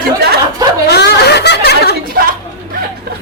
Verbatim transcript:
진짜? 아 진짜?